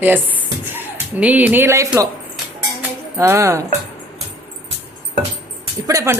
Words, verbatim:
yes నీ నీ లైఫ్లో ఇప్పుడే పండు